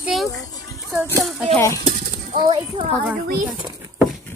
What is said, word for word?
Think so. Okay. Oh, wait till how do we?